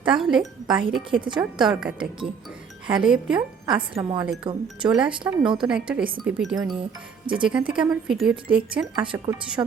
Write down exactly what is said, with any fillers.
তাহলে বাইরে খেতে যাওয়ার দরকারটা কি? হ্যালো এভরিওয়ান, আসসালামু আলাইকুম। চলে আসলাম নতুন একটা রেসিপি ভিডিও নিয়ে। যে যেখান থেকে আমার ভিডিওটি দেখছেন আশা করছি সব